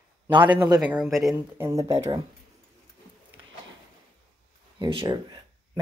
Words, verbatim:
Not in the living room, but in, in the bedroom. Here's your